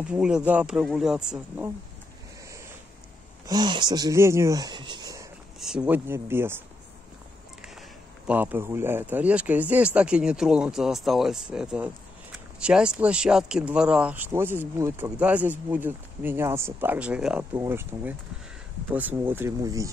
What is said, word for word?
Пуля, да, прогуляться. Но, к сожалению, сегодня без папы гуляет Орешка. Здесь так и не тронута осталась эта часть площадки двора. Что здесь будет, когда здесь будет меняться. Также я думаю, что мы посмотрим, увидим.